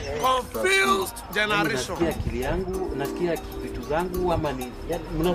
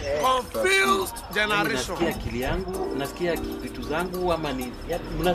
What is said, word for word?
Confused generation. Nasikia akili yangu, nasikia vitu zangu ama ni